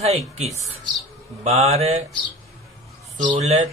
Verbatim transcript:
इक्कीस, बारह, सोलह,